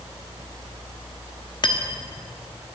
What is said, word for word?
(no speech)